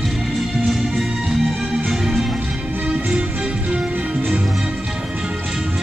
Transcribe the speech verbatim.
(no speech)